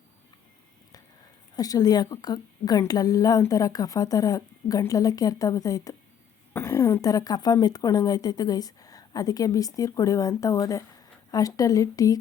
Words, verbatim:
ಅಷ್ಟರಲ್ಲಿ ಯಾಕೋ ಕ ಗಂಟ್ಲೆಲ್ಲ ಒಂಥರ ಕಫ ಥರ ಗಂಟ್ಲೆಲ್ಲ ಕೆರ್ತಾ ಬರ್ತಾಯಿತ್ತು, ಒಂಥರ ಕಫ ಮೆತ್ಕೊಂಡಂಗೆ ಆಯ್ತಾಯಿತ್ತು ಗೈಸ್. ಅದಕ್ಕೆ ಬಿಸಿನೀರು ಕುಡಿಯುವ ಅಂತ ಹೋದೆ. ಅಷ್ಟರಲ್ಲಿ ಟೀ